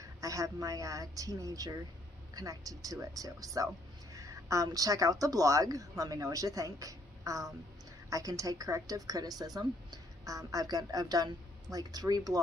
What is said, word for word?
I have my uh, teenager connected to it too. So um, check out the blog. Let me know what you think. Um, I can take corrective criticism. Um, I've got I've done like three blogs